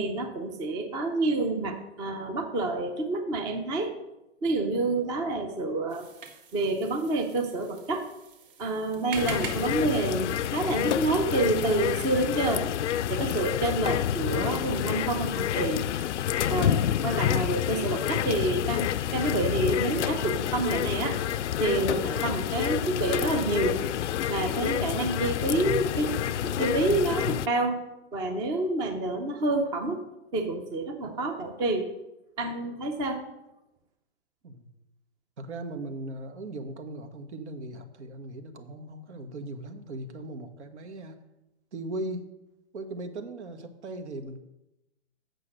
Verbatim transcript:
thì nó cũng sẽ có nhiều mặt uh, bất lợi trước mắt mà em thấy. Ví dụ như đó là sự về cái vấn đề cơ sở vật chất. À, đây là một vấn đề khá là ít nói từ từ xưa đến giờ thì có sự tranh lệch giữa năm không thì quay lại là cơ sở vật chất thì các quý vị thì đến áp dụng công nghệ này á thì mình bằng cái thiết bị rất là nhiều mà cái khả năng chi phí chi phí nó cao, và nếu mà nữa nó hư hỏng thì cũng sẽ rất là khó bảo trì. Anh thấy sao? Thật ra mà mình uh, ứng dụng công nghệ thông tin đơn vị học thì anh nghĩ nó cũng không, không có đầu tư nhiều lắm. Từ vì có một, một cái máy uh, ti vi với cái máy tính uh, sắp tay thì mình